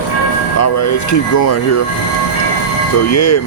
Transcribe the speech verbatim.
All right, let's keep going here. So yeah,